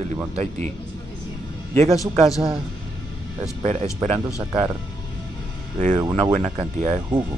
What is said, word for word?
Limón Tahití. Llega a su casa esper esperando sacar eh, una buena cantidad de jugo.